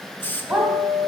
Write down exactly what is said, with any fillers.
(no speech)